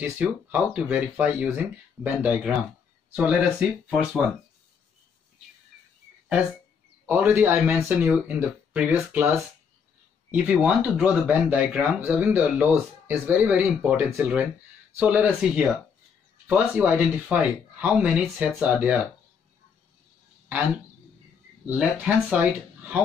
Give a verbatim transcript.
teach you how to verify using Venn diagram. So let us see first one. As already I mentioned you in the previous class, if you want to draw the Venn diagram, observing the laws is very very important, children. So let us see here. First you identify how many sets are there, and left hand side how